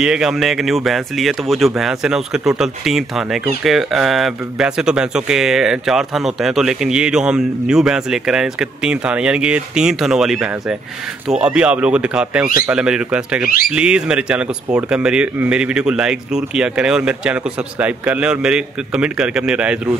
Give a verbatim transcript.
ये कि हमने एक न्यू भैंस ली है, तो वो जो भैंस है ना उसके टोटल तीन थान है, क्योंकि वैसे तो भैंसों के चार थान होते हैं, तो लेकिन ये जो हम न्यू भैंस लेकर आए हैं इसके तीन थान है, यानी कि ये तीन थानों वाली भैंस है। तो अभी आप लोगों को दिखाते हैं। उससे पहले मेरी रिक्वेस्ट है कि प्लीज़ मेरे चैनल को सपोर्ट करें, मेरी मेरी वीडियो को लाइक ज़रूर किया करें और मेरे चैनल को सब्सक्राइब कर लें और मेरे कमेंट करके अपनी राय ज़रूर